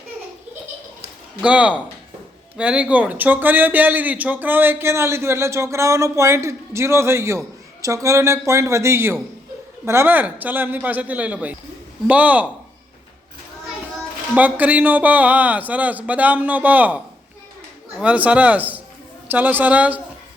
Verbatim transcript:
ગ very good. છોકરીઓ બે લીધી, છોકરાઓ એકે ના લીધું, એટલે છોકરાઓનો પોઈન્ટ ઝીરો થઈ ગયો, છોકરીઓને એક પોઈન્ટ વધી ગયો. બરાબર. ચાલો એમની પાસેથી લઈ લો ભાઈ. બ બકરીનો બ. હા સરસ. બદામનો બ. સરસ. ચાલો સરસ.